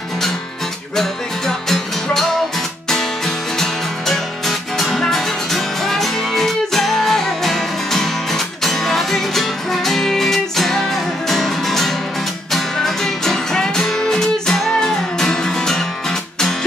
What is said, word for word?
You really think you're in control? And I think you're crazy. And I think you're crazy. And I think you're crazy.